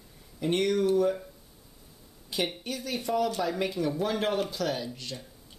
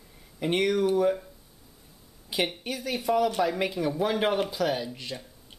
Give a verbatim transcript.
And you can easily follow by making a one dollar pledge.